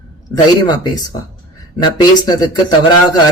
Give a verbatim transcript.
தைரியமா பேசுவா. நான் பேசினதுக்கு தவறாக